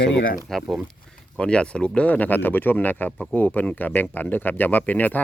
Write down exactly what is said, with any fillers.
สรุปครับผมขออนุญาตสรุปเด้อนะครับท่านผู้ชมนะครับพระครูเพิ่นก็แบ่งปันเด้อครับย้ำว่าเป็นแนวทาง